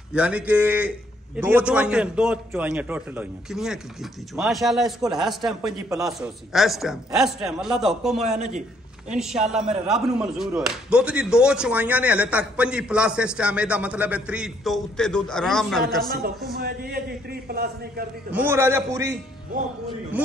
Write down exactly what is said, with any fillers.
यानी कि दो चवाइयां दो चवाइयां टोटल होईयां कितनियां की कीती चो माशाल्लाह इसको इस टाइम पंजी प्लस हो सी इस टाइम इस टाइम अल्लाह दा हुक्म होया ना जी इंशाल्लाह मेरे रब नु मंजूर होए दो तो जी दो चवाइयां ने हले तक पंजी प्लस इस टाइम एदा मतलब है तीस तो उत्ते दूध आराम नाल करसी अल्लाह दा हुक्म होया जी ये जी तीस प्लस नहीं करदी तो मुंह राजा पूरी मुंह पूरी